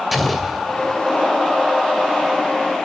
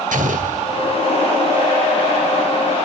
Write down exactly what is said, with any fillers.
(no speech)